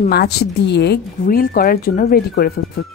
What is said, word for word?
মাছ দিয়ে গ্রিল করার জন্য রেডি করে ফেলবো।